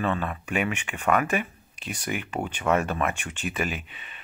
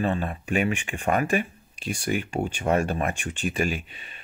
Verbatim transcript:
Na plemiške fante, ki so jih poučevali domači učitelji.